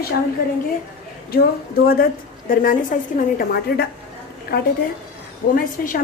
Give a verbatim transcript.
शामिल करेंगे जो दो अदद दरमियाने साइज़ के मैंने टमाटर काटे थे वो मैं इसमें शामिल